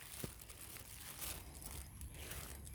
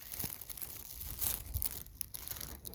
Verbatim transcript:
(no speech)